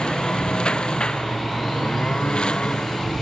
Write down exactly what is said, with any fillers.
(no speech)